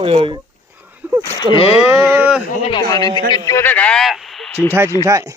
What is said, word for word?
Chính trai chính trai